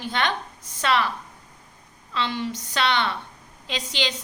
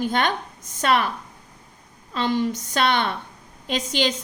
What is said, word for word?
We have sa, amsa, S A